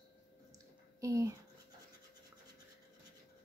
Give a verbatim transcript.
И